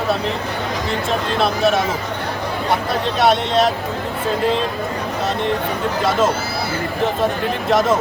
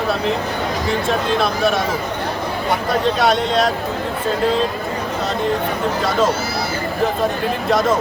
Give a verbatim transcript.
आम्ही तीनच्या तीन आमदार आलो. आत्ता जे काय आलेले आहेत कुलदीप शेंडे आणि संदीप जाधव सॉरी दिलीप जाधव